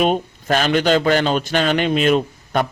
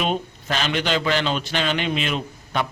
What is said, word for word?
ఫ్యామిలీతో ఎప్పుడైనా వచ్చినా కానీ మీరు